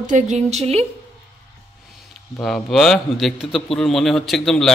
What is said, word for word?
Green chilli. বাবা, দেখতে তো পুরো মনে হচ্ছে একদম